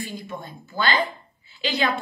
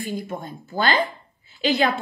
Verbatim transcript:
finit par un point. Et il y a